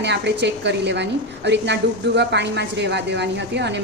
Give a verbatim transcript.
આપણે ચેક કરી લેવાની. આવી રીતના ડૂબડૂબા પાણીમાં જ રહેવા દેવાની હતી અને